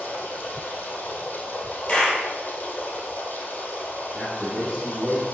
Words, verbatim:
After this, he lived